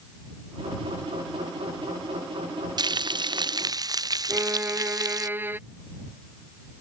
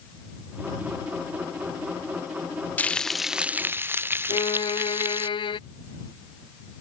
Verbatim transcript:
(no speech)